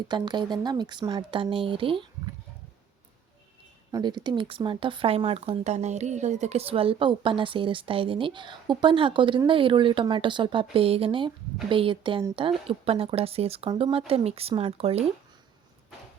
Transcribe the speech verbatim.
ತನಕ ಇದನ್ನು ಮಿಕ್ಸ್ ಮಾಡ್ತಾನೆ ಇರಿ. ನೋಡಿ ಈ ರೀತಿ ಮಿಕ್ಸ್ ಮಾಡ್ತಾ ಫ್ರೈ ಮಾಡ್ಕೊತಾನೆ ಇರಿ. ಈಗ ಇದಕ್ಕೆ ಸ್ವಲ್ಪ ಉಪ್ಪನ್ನು ಸೇರಿಸ್ತಾ ಇದ್ದೀನಿ. ಉಪ್ಪನ್ನು ಹಾಕೋದ್ರಿಂದ ಈರುಳ್ಳಿ ಟೊಮ್ಯಾಟೊ ಸ್ವಲ್ಪ ಬೇಗನೆ ಬೇಯುತ್ತೆ ಅಂತ ಉಪ್ಪನ್ನು ಕೂಡ ಸೇರಿಸ್ಕೊಂಡು ಮತ್ತೆ ಮಿಕ್ಸ್ ಮಾಡ್ಕೊಳ್ಳಿ.